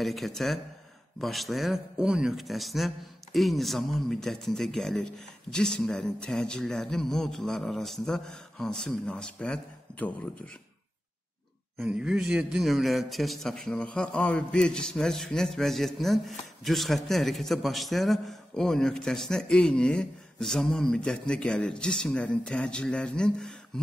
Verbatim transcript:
hərəkətə başlayaraq O nöqtəsinə eyni zaman müddətində gəlir. Cisimlərin təcillərinin modullar arasında hansı münasibət doğrudur? yüz yeddi nömrəli test tapşırığına baxaq. A və B cisimləri sükunət vəziyyətindən düz xəttlə hərəkətə başlayaraq O nöqtəsinə eyni zaman müddətində gəlir. Cisimlərin təcillərinin